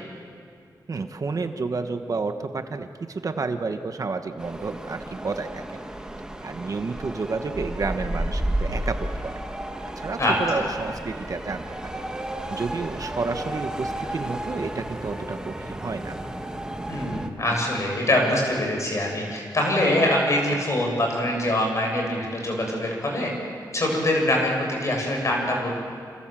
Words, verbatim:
হুম, ফোনের যোগাযোগ বা অর্থ পাঠালে কিছুটা পারিবারিক ও সামাজিক মনোভাব আর কি বজায় থাকে। আর নিয়মিত যোগাযোগে গ্রামের মানুষ কিন্তু একা বোধ করে। তাছাড়া আচ্ছা। ছোটরাও সংস্কৃতিটা জানতে পারে। যদিও সরাসরি উপস্থিতির মতো এটা কিন্তু অতটা কঠিন হয় না। হুম, আসলে এটা বুঝতে পেরেছি আমি। তাহলে আ এই যে ফোন বা ধরেন যে অনলাইনে বিভিন্ন যোগাযোগের ফলে ছোটদের গ্রামের প্রতি কি আসলে টানটা